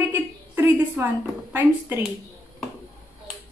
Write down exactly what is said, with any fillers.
Make it three this one times three.